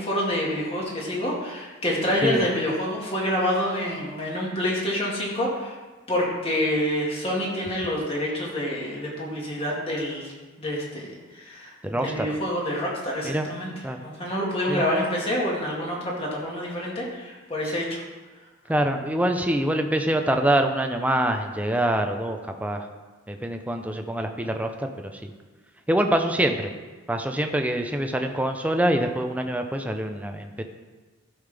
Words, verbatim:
foro de videojuegos que sigo, que el tráiler sí. del videojuego fue grabado en, en un PlayStation cinco porque Sony tiene los derechos de, de publicidad del, de este de Rockstar. Del videojuego de Rockstar, exactamente. Mira, claro. O sea, no lo pudieron Mira. grabar en P C o en alguna otra plataforma diferente por ese hecho. Claro, igual sí, igual en P C va a tardar un año más en llegar o dos capaz, depende de cuánto se ponga las pilas Rockstar, pero sí. Igual pasó siempre, pasó siempre que siempre salió en consola y después un año después salió en, en P C.